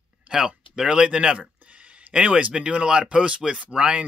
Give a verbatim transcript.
Hell, better late than never. Anyways, been doing a lot of posts with Ryan